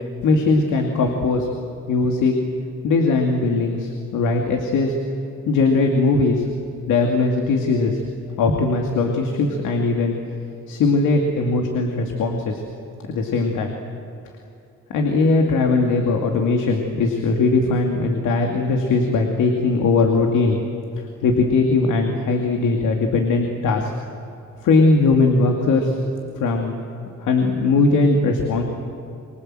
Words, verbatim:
Machines can compose music, design buildings, write essays, generate movies, diagnose diseases, optimize logistics, and even simulate emotional responses at the same time. And A I driven labor automation is redefine entire industries by taking over routine, repetitive, and highly data dependent tasks, freeing human workers from unmundane responsibilities.